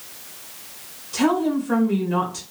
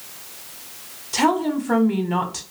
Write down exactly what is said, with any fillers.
Tell him from me not